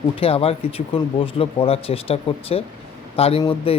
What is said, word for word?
উঠে আবার কিছুক্ষণ বসলো, পড়ার চেষ্টা করছে। তারই মধ্যে